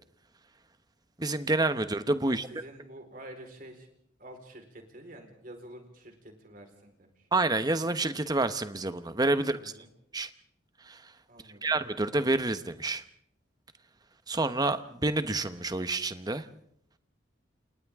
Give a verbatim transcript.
Bizim genel müdür de bu işlerin Sizin bu ayrı şey alt şirketi yani yazılım şirketi versin demiş. aynen yazılım şirketi versin bize bunu. Verebilir Hı misin hı, demiş. anladım. Genel müdür de veririz demiş. Sonra beni düşünmüş o iş içinde.